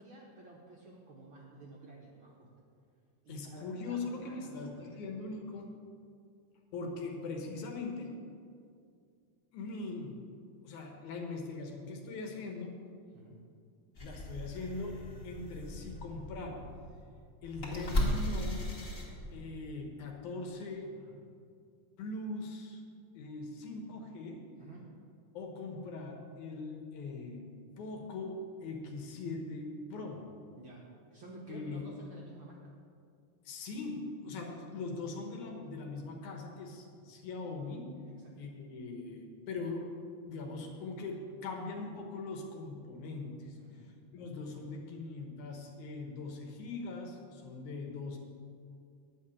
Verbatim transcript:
pero a un precio como más democrático, más justo. Y Es para curioso lo que me estás diciendo, Nico, porque precisamente mi, o sea, la investigación que estoy haciendo, la estoy haciendo entre si compraba el Redmi eh, catorce Plus eh, cinco G uh-huh. o comprar el eh, Poco X siete Pro. Ya, ¿son que los dos son de la misma marca? Sí, o sea, los dos son de la, de la misma casa, que es Xiaomi, eh, eh, pero digamos como que cambian un poco los componentes. Los dos son de quinientos doce gigas, son de dos